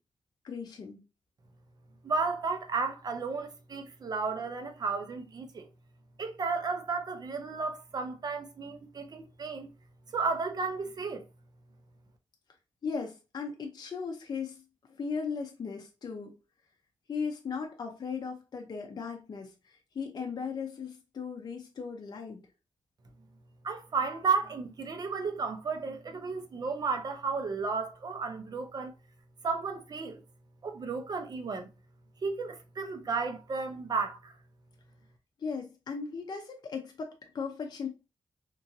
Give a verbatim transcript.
creation. Well, that act alone speaks louder than a thousand teaching. It tells us that the real love sometimes means taking pain so other can be safe. Yes, and it shows his fearlessness too. He is not afraid of the da- darkness, he embraces to restore light. I find that incredibly comforting. It means no matter how lost or unbroken someone feels, or broken even, he can still guide them back. Yes, and he doesn't expect perfection